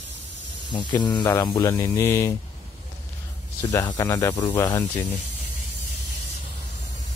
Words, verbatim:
Mungkin dalam bulan ini sudah akan ada perubahan sini.